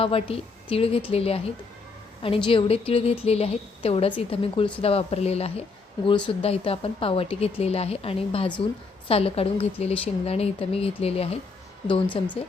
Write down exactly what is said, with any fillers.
वाटी तीळ घेतलेले आहेत आणि जेवढे तीळ घेतलेले आहेत तेवढंच इथं मी गूळसुद्धा वापरलेला आहे। गूळसुद्धा इथं आपण पाववाटी घेतलेला आहे आणि भाजून सालं काढून घेतलेले शेंगदाणे इथं मी घेतलेले आहेत दोन चमचे।